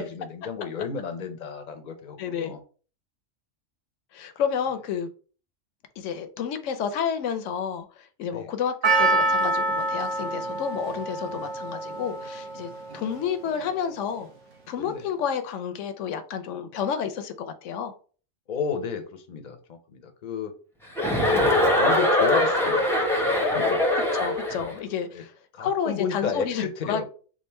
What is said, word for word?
집에 냉장고를 열면 안 된다라는 걸 네네. 배웠고요. 그러면 네. 그 이제 독립해서 살면서 이제 뭐 네. 고등학교 때도 마찬가지고 뭐 대학생 돼서도 뭐 어른 돼서도 마찬가지고 이제 네네. 독립을 하면서 네네. 부모님과의 관계도 약간 좀 변화가 있었을 것 같아요. 어 네 그렇습니다. 정확합니다. 그 어 완전 좋았어요. 그러니까 그쵸, 그쵸. 이게 네 서로 가끔 이제 보니까 잔소리를 덜 하 애틋해요.